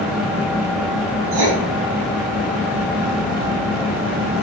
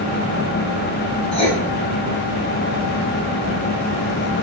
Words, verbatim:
(no speech)